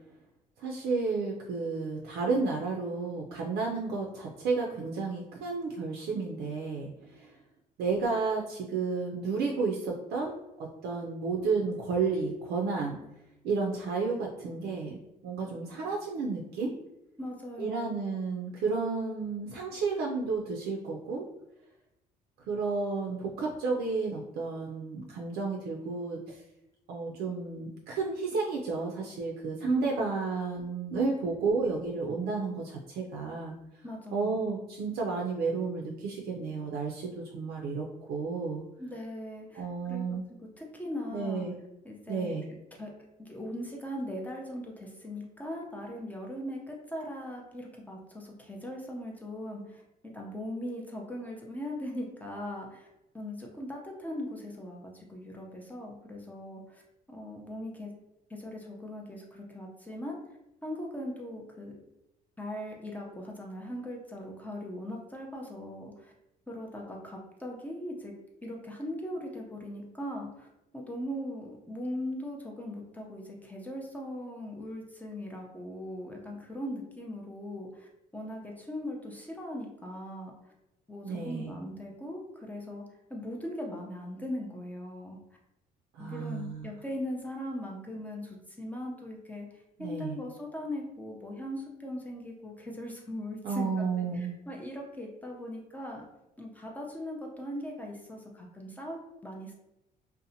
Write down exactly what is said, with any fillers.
사실 그 다른 나라로 간다는 것 자체가 굉장히 큰 결심인데 내가 지금 누리고 있었던 어떤 모든 권리, 권한, 이런 자유 같은 게 뭔가 좀 사라지는 맞아요. 느낌이라는 그런 상실감도 드실 거고, 그런 복합적인 어떤 감정이 들고, 어 좀 큰 희생이죠. 사실 그 상대방을 보고 여기를 온다는 것 자체가. 맞아요. 어 진짜 많이 외로움을 느끼시겠네요. 날씨도 정말 이렇고. 네. 그래 어 가지고 특히나 네. 이제 그 네. 겨 이게 온 지가 네 달 정도 됐으니까 나름 여름의 끝자락 이렇게 맞춰서 계절성을 좀 일단 몸이 적응을 좀 해야 되니까 저는 쪼끔 따뜻한 곳에서 와 가지고 유럽에서 그래서 어 몸이 계 계절에 적응하기 위해서 그렇게 왔지만 한국은 또 그 가을이라고 하잖아요, 한 글자로. 가을이 워낙 짧아서. 그러다가 갑자기 이제 이렇게 한겨울이 돼 버리니까 어 너무 몸도 적응 못하고 이제 계절성 우울증이라고 약간 그런 느낌으로, 워낙에 추운 걸 또 싫어하니까 뭐 적응도 네. 안 되고 그래서 모든 게 마음에 안 드는 거예요. 물론 아 옆에 있는 사람만큼은 좋지만 또 이렇게 힘든 네. 거 쏟아내고 뭐 향수병 생기고 계절성 우울증까지 어 막 이렇게 있다 보니까 음 받아주는 것도 한계가 있어서 가끔 싸우 많이